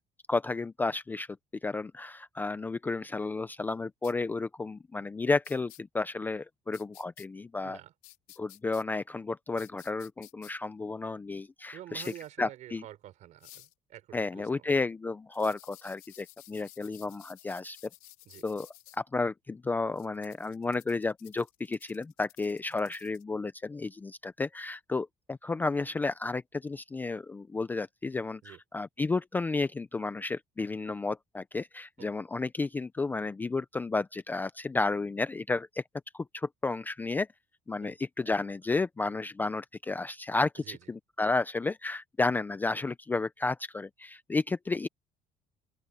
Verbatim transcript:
কথা কিন্তু আসলেই সত্যি। কারণ আ নবী করিম সাল্লাল্লাহু সাল্লামের পরে ওইরকম মানে মিরাকেল কিন্তু আসলে ওইরকম ঘটেনি বা না। ঘটবেও না। এখন বর্তমানে ঘটার ওরকম কোনো সম্ভাবনাও নেই। এবং তো মাহাদি সেক্ষেত্রে আসলে আগে আপনি হওয়ার কথা না। এখন হ্যাঁ, হ্যাঁ, বলছেন। ওইটাই একদম হওয়ার কথা আরকি যে একটা মিরাকেল ইমাম মাহাদি আসবেন। জি। তো আপনার কিন্তু আ মানে আমি মনে করি যে আপনি যৌক্তিকই ছিলেন। তাকে সরাসরি বলেছেন এই জিনিসটাতে। তো এখন আমি আসলে আরেকটা জিনিস নিয়ে বলতে চাচ্ছি যেমন জি। আ বিবর্তন নিয়ে কিন্তু মানুষের বিভিন্ন মত থাকে। হুম, যেমন অনেকেই কিন্তু মানে বিবর্তনবাদ যেটা আছে ডারউইনের এটার একটা খুব ছোট্ট অংশ নিয়ে মানে হুম। একটু জানে যে মানুষ বানর থেকে আসছে। আর জি, কিছু জি। কিন্তু তারা আসলে জানে না যে আসলে কিভাবে কাজ করে। তো এই ক্ষেত্রে